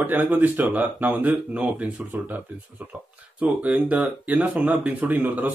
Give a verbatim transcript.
But எனக்கு வந்து இஷ்டம் இல்லை, நான் வந்து நோ அப்படின்னு சொல்லி சொல்லிட்டேன் அப்படின்னு சொல்லி சொல்றான். ஸோ இந்த என்ன சொன்னேன் அப்படின்னு சொல்லி இன்னொரு தடவை